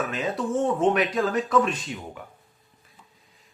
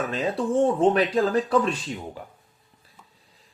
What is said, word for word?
रहे हैं तो वो रॉ मेटेरियल हमें कब रिसीव होगा।